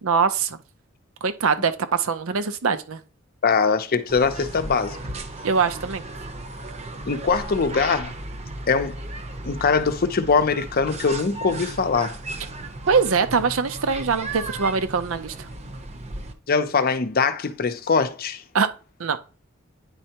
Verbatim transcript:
Nossa, coitado, deve estar passando muita necessidade, né? Tá, acho que ele precisa da cesta básica. Eu acho também. Em quarto lugar, é um, um cara do futebol americano que eu nunca ouvi falar. Pois é, tava achando estranho já não ter futebol americano na lista. Já ouviu falar em Dak Prescott? Ah, não.